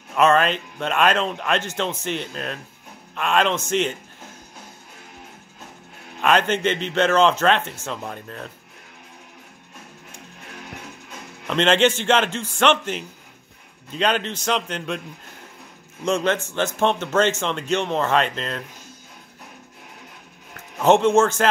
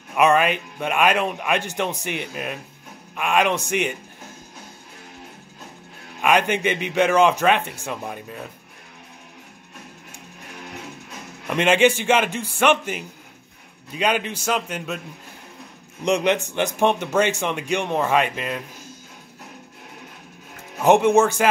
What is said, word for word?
All right, but I don't. I just don't see it, man. I don't see it. I think they'd be better off drafting somebody, man. I mean, I guess you got to do something. You got to do something, but look, let's let's pump the brakes on the Gilmore hype, man. I hope it works out.